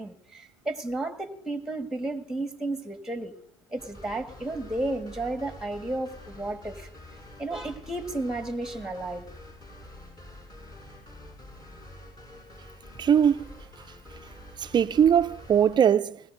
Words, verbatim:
It's not that people believe these things literally. It's that you know they enjoy the idea of what if. You know, it keeps imagination alive. True. Speaking of portals,